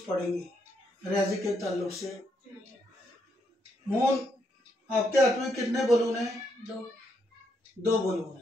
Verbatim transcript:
पढ़ेंगे रियाजी के ताल्लुक से। नून, आपके हाथ में कितने बलून हैं? दो दो बलून हैं।